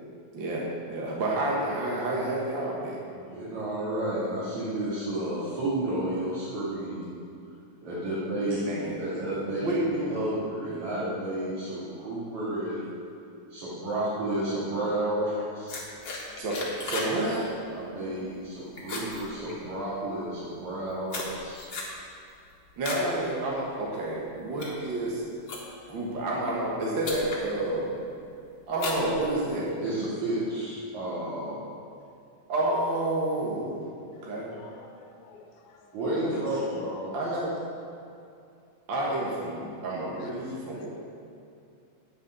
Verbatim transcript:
Yeah, yeah. But how how how, how y'all been? All right. I see this uh, food on your screen that just made me Man, that just made we me hungry, and I done made some grouper and some broccoli and some browns. so so what happened? I made some grouper, some broccoli, and some browns. Now I, I'm okay. What is group? I don't know. Is that uh? I don't know. What is that? It's a fish. Uh, Oh, okay. where you from, bro? I I am from. I'm originally from